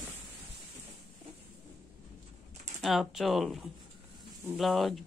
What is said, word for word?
Aanchal blouse